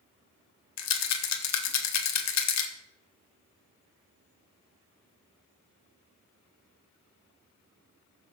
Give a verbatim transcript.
(no speech)